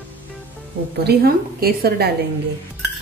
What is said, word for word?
ऊपर ही हम केसर डालेंगे।